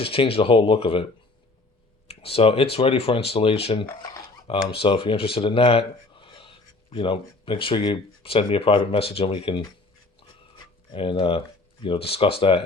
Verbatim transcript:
just changed the whole look of it. So it's ready for installation. Um, so if you're interested in that, you know, make sure you send me a private message and we can, and uh, you know, discuss that.